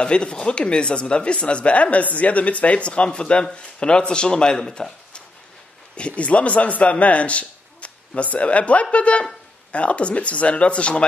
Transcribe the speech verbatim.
A weder von Chukim ist, als man da wissen, als bei M S ist jeder Mitzvah hebt sich an von dem, von der Art zur Schule Meile mit haben. Islam ist angst, der Mensch, was, er bleibt bei dem, er hat das Mitzvah sein, der Art zur Schule